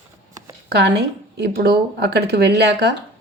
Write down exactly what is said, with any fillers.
కానీ ఇప్పుడు అక్కడికి వెళ్ళాక